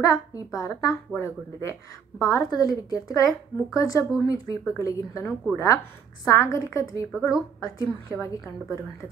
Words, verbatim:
ಕೂಡ ಈ ಭಾರತ ಒಳಗೊಂಡಿದೆ. ಭಾರತದಲ್ಲಿ ವಿದ್ಯಾರ್ಥಿಗಳೇ ಮುಖಜ ಭೂಮಿ ದ್ವೀಪಗಳಿಗಿಂತಲೂ ಕೂಡ ಸಾಗರಿಕ ದ್ವೀಪಗಳು ಅತಿ ಮುಖ್ಯವಾಗಿ ಕಂಡುಬರುವಂಥದ್ದು.